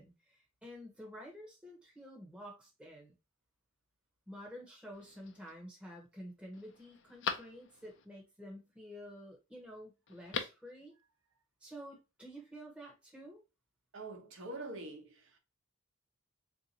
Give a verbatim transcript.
And the writers didn't feel boxed in. Modern shows sometimes have continuity constraints that makes them feel, you know, less free. So, do you feel that too? Oh, totally.